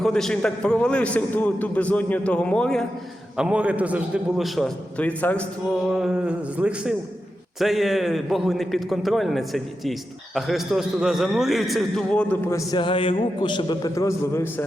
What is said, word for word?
Виходить, що він так провалився в ту, ту безодню того моря, а море то завжди було що? То і царство злих сил. Це є Богу непідконтрольне, це дійство. А Христос туди занурюється в ту воду, простягає руку, щоб Петро зловився